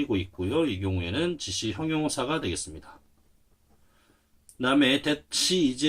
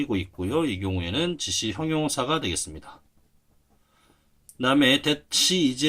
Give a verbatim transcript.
고 있고요. 이 경우에는 지시 형용사가 되겠습니다. 그 다음에 that이 이제